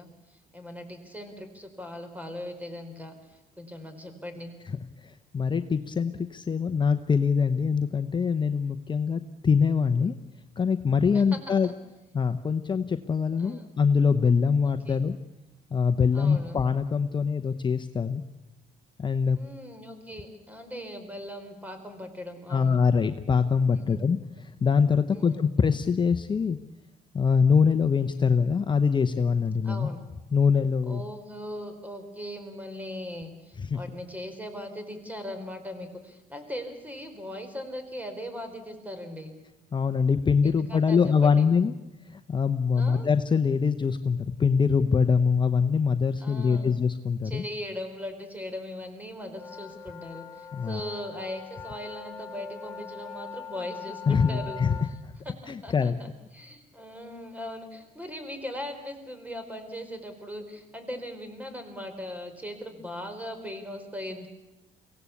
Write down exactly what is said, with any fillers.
ఏమన్నా tips and trips follow follow అయితే గనుక కొంచెం నాకు చెప్పండి. మరి టిప్స్ అండ్ ట్రిక్స్ ఏమో నాకు తెలీదండి. ఎందుకంటే నేను ముఖ్యంగా తినేవాడిని. కానీ మరీ అంత ఆ! కొంచెం ఆ! చెప్పగలను. అందులో బెల్లం ఓకే. వాడతారు. ఆహ్, బెల్లం అవును. పానకంతోనే ఏదో చేస్తారు. అండ్ హ్మ్. ఓకే. అంటే బెల్లం పాకం పట్టడం. ఆ! అవును. రైట్. పాకం పట్టడం. దాని తర్వాత హ్మ్. కొంచెం ప్రెస్ చేసి ఆహ్, నూనెలో వేయించుతారు గదా! అది జేసేవాడినండి నేను. అవును. నూనెలో ఓహో! ఓకే. మిమ్మల్ని వాటిని చేసే బాధ్యత ఇచ్చారన్నమాట మీకు. నాకు తెలిసి బాయ్స్ అందరికి అదే బాధ్యత ఇస్తారండి. అవునండి. పిండి రుబ్బడాలు ఎందుకంటారు చెప్పండి? అవన్నీ ఆహ్, మ ఆ? Mothers, ladies జూసుకుంటారు. పిండి రుబ్బడము అవన్నీ మదర్స్, ఆ! లేడీస్ జూసుకుంటారు. చేయడం, లడ్డు చేయడం ఇవన్నీ మదర్స్ చూసుకుంటారు. సో, ఆ! ఆ ఎక్సెస్ ఆయిల్‌నంతా బయటికి పంపించడం మాత్రం బాయ్స్ చూసుకుంటారు. కరెక్ట్. ఆ! అవును. మరి మీకెలా అనిపిస్తుంది ఆ పని చేసేటప్పుడు? అంటే నేను విన్నానన్నమాట. చేతులు బాగా పెయినొస్తాయని